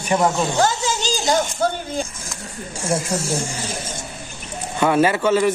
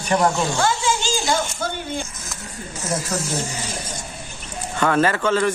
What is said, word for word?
সেবা করবো। হ্যাঁ, নারকলের